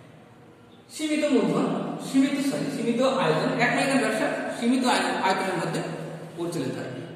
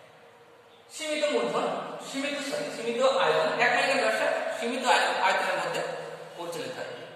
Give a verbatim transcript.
সীমিত মূলধন, সীমিত সীমিত আয়তন, এক আয়তন ব্যবসা সীমিত আয়তনের মধ্যে পরিচালিত হয়।